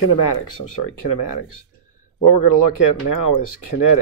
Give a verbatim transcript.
kinematics, I'm sorry, kinematics. What we're going to look at now is kinetics.